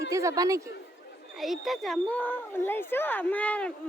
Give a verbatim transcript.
ইতে যাবা নেকি? ইতে যাম ওলাইছো আমাৰ